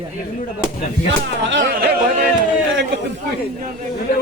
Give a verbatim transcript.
Yeah.